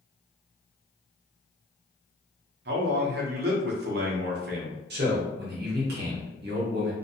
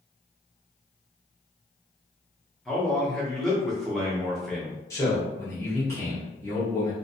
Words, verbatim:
How long have you lived with the Langmore family? So, when the evening came, the old woman